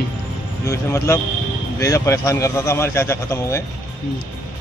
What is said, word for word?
जो इसे मतलब बेजा परेशान करता था। हमारे चाचा खत्म हो गए।